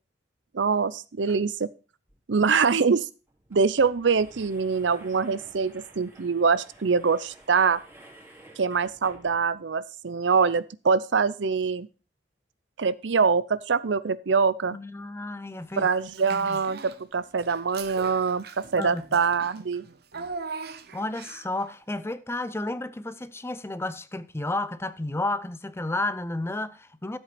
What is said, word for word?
Nossa, delícia. Mas deixa eu ver aqui, menina, alguma receita assim que eu acho que tu ia gostar, que é mais saudável, assim. Olha, tu pode fazer crepioca. Tu já comeu crepioca? Ai, é Pra verdade. janta, pro café da manhã, pro café da tarde. Olha só, é verdade. Eu lembro que você tinha esse negócio de crepioca, tapioca, não sei o que lá, nananã. Menina,